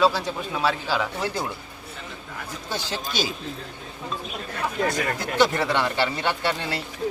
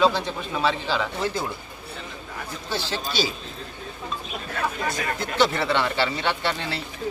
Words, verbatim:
लोकांचे प्रश्न मार्गी काढा होईल तेवढं जितकं शक्य आहे तितकं फिरत राहणार, कारण मी राजकारणी नाही.